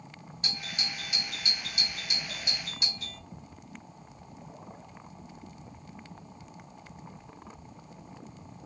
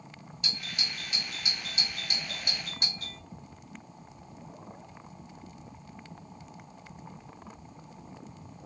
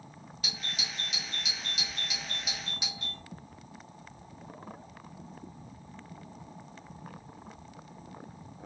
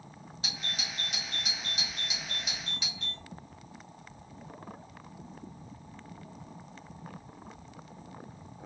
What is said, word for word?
(no speech)